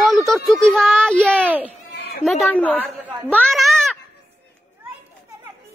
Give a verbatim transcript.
Ball उतर चुकी है ये मैदान में। बारह